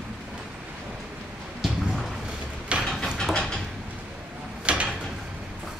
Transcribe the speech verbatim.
(no speech)